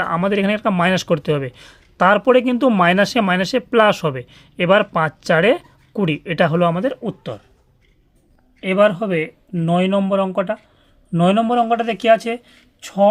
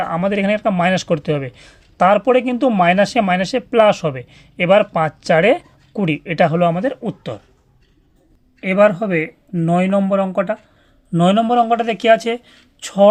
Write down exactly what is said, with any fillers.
আমাদের এখানে একটা মাইনাস করতে হবে, তারপরে কিন্তু মাইনাসে মাইনাসে প্লাস হবে। এবার পাঁচ চারে কুড়ি, এটা হলো আমাদের উত্তর। এবার হবে নয় নম্বর অঙ্কটা। নয় নম্বর অঙ্কটাতে কী আছে, ছ